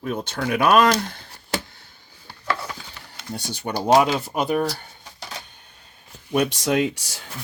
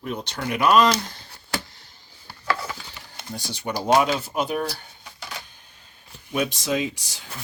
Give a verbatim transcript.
We will turn it on. This is what a lot of other websites